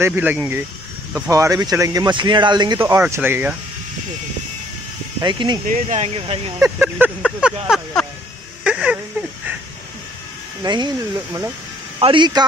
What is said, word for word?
भी लगेंगे तो फवारे भी चलेंगे, मछलियाँ डाल देंगे तो और अच्छा लगेगा, है कि नहीं? ले जाएंगे भाई हम, तुमको क्या लग रहा है? नहीं मतलब, और ये